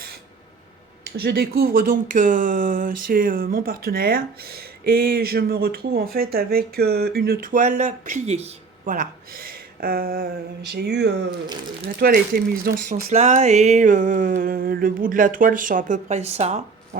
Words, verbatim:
je découvre donc euh, chez euh, mon partenaire et je me retrouve en fait avec euh, une toile pliée. Voilà. Euh, j'ai eu euh, la toile a été mise dans ce sens là et euh, le bout de la toile sur à peu près ça.